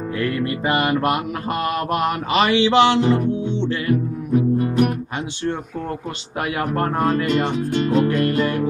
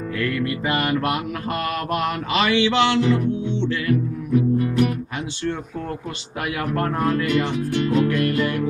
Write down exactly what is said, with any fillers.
Ei mitään vanhaa, vaan aivan uuden. Hän syö kookosta ja banaaneja, kokeilee